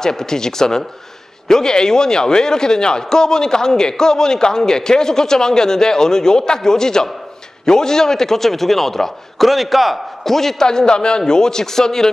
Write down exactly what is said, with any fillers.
에프티 직선은 여기 에이 원이야. 왜 이렇게 됐냐? 꺼보니까 한 개, 꺼보니까 한 개, 계속 교점 한 개였는데 어느 요 딱 요 지점, 요 지점일 때 교점이 두 개 나오더라. 그러니까 굳이 따진다면 요 직선 이름이